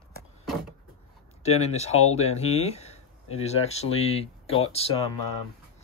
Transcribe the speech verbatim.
down in this hole down here, it has actually got some um,